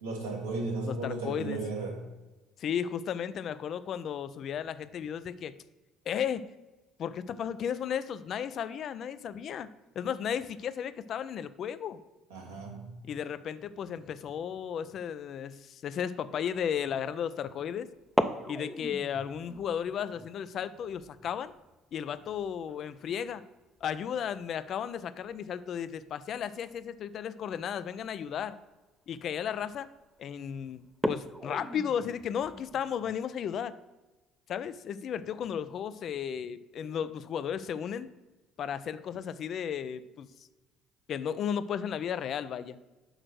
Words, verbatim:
Los tarcoides, no sé Los cómo les salió la tarcoides. guerra. Sí, justamente me acuerdo cuando subía la gente videos de que, ¡eh! ¿Por qué está pasando? ¿Quiénes son estos? Nadie sabía, nadie sabía. Es más, nadie siquiera sabía que estaban en el juego. Ajá. Y de repente, pues empezó ese, ese despapalle de la guerra de los tarcoides y de que algún jugador iba haciendo el salto y lo sacaban y el vato en friega. Ayuda, me acaban de sacar de mi salto desde espacial, así, así, así, estoy tales coordenadas, vengan a ayudar. Y caía la raza en, pues, rápido, así de que no, aquí estamos, venimos a ayudar. ¿Sabes? Es divertido cuando los juegos se, en los, los jugadores se unen para hacer cosas así de, pues, que no, uno no puede hacer en la vida real, vaya.